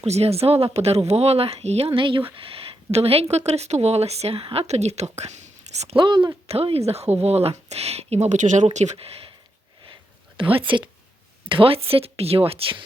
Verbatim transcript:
зв'язала, подарувала, і я нею довгенько користувалася, а тоді так склала та й заховала. І, мабуть, уже років двадцять, двадцять п'ять.